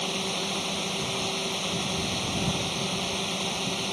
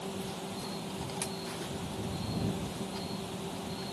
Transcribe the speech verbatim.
(no speech)